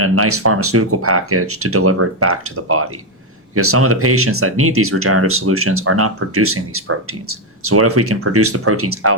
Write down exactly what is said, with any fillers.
a nice pharmaceutical package to deliver it back to the body. Because some of the patients that need these regenerative solutions are not producing these proteins. So what if we can produce the proteins out